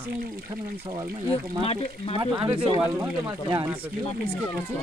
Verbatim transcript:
चाहिँ उठाउन सवालमा यहाँको माटो माटो सवालमा यहाँ निस्कियो। त्यसको पछि